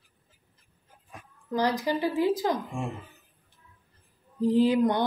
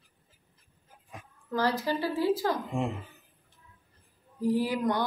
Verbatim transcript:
মাঝখানটা দিয়েছ? হুম। ই মা